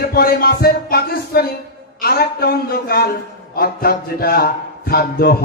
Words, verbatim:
এরপরে মাছের পাকিস্তানি আরেকটা অন্ধকার, অর্থাৎ যেটা খাদ্য